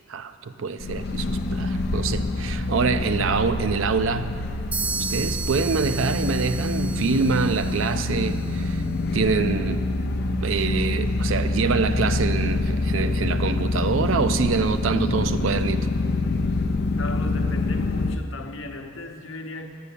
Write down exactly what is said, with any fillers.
Ah, esto puede ser aquí sus planes, no sé. Ahora en, la, en el aula, ustedes pueden manejar y manejan, filman la clase, tienen, eh, o sea, llevan la clase en, en, en la computadora o siguen anotando todo en su cuadernito.